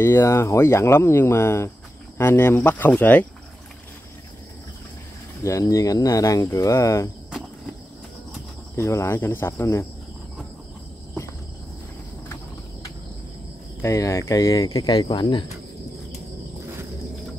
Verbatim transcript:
Thì hỏi dặn lắm nhưng mà hai anh em bắt không xuể. Giờ anh Nhiên ảnh đang rửa cái vỏ lại cho nó sạch đó nè. Cây là cây cái cây của ảnh nè.